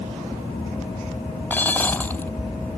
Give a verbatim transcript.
(no speech)